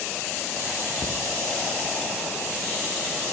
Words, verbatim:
(no speech)